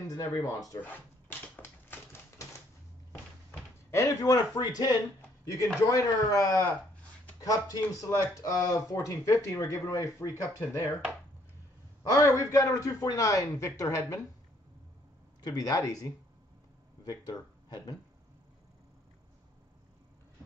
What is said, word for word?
in every monster. And if you want a free tin, you can join our uh, Cup Team Select of fourteen fifteen. We're giving away a free Cup tin there. All right, we've got number two forty-nine, Victor Hedman. Could be that easy. Victor Hedman.